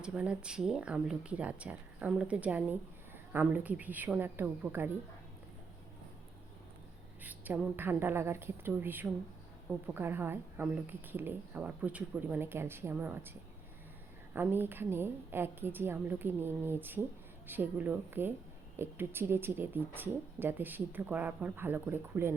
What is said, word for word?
আজ বানাচ্ছি আমলকির আচার। আমরা তো জানি আমলকি ভীষণ একটা উপকারী, যেমন ঠান্ডা লাগার ক্ষেত্রেও ভীষণ উপকার হয় আমলকি খেলে, আবার প্রচুর পরিমাণে ক্যালসিয়ামও আছে। আমি এখানে এক কেজি আমলকি নিয়ে নিয়েছি, সেগুলোকে একটু চিড়ে চিড়ে দিচ্ছি যাতে সিদ্ধ করার পর ভালো করে খুলে